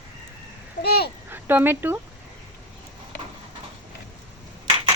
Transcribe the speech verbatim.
tomato